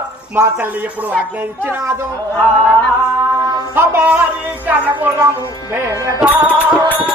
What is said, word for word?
మా తల్లి ఎప్పుడు ఆజ్ఞయించినాదో కనగొరము